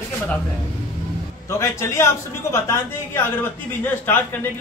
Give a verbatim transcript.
बताते हैं। तो गाइस चलिए आप सभी को बताते हैं कि अगरबत्ती बिजनेस स्टार्ट करने के